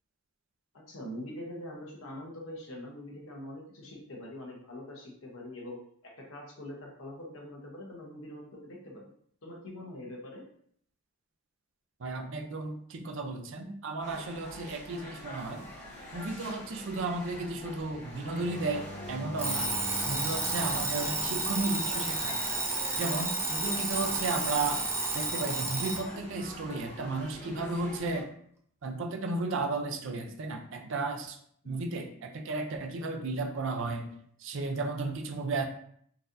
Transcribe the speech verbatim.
আচ্ছা, মুভি দেখে যে আমরা শুধু আনন্দ পাই সেটা না, মুভি থেকে আমরা অনেক কিছু শিখতে পারি, অনেক ভালো কাজ শিখতে পারি, এবং একটা কাজ করলে তার ফলাফল কেমন হতে পারে তা আমরা মুভির মাধ্যমে দেখতে পারি। তোমার কি মনে হয় এ ব্যাপারে? ভাই আপনি একদম ঠিক কথা বলেছেন। আমার আসলে হচ্ছে একই জিনিস মনে হয়। মুভি তো হচ্ছে শুধু আমাদেরকে যে শুধু বিনোদনই দেয় এমনটাও না। মুভি হচ্ছে আমাদের অনেক শিক্ষণীয় জিনিসও শেখায়। যেমন মুভি থেকে হচ্ছে আমরা দেখতে পাই যে মুভির প্রত্যেকটা স্টোরি একটা মানুষ কিভাবে হচ্ছে, মানে প্রত্যেকটা মুভিতে আলাদা আলাদা স্টোরি আছে তাই না? একটা মুভিতে একটা ক্যারেক্টারটা কিভাবে বিল্ড আপ করা হয়। সে যেমন ধরুন কিছু মুভি